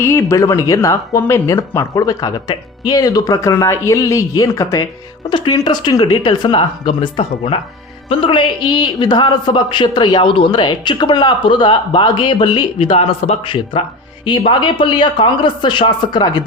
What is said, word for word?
ಈ ಬೆಳವಣಿಗೆಯನ್ನ ಒಮ್ಮೆ ನೆನಪು ಮಾಡ್ಕೊಳ್ಬೇಕಾಗತ್ತೆ. ಏನಿದು ಪ್ರಕರಣ, ಎಲ್ಲಿ ಏನ್ ಕತೆ, ಒಂದಷ್ಟು ಇಂಟ್ರೆಸ್ಟಿಂಗ್ ಡೀಟೇಲ್ಸ್ ಅನ್ನ ಗಮನಿಸ್ತಾ ಹೋಗೋಣ. ಬಂಧುಗಳೇ, ಈ ವಿಧಾನಸಭಾ ಕ್ಷೇತ್ರ ಯಾವುದು ಅಂದ್ರೆ ಚಿಕ್ಕಬಳ್ಳಾಪುರದ ಬಾಗೇಪಲ್ಲಿ ವಿಧಾನಸಭಾ ಕ್ಷೇತ್ರ. ಈ ಬಾಗೇಪಲ್ಲಿಯ ಕಾಂಗ್ರೆಸ್ ಶಾಸಕರಾಗಿದ್ದ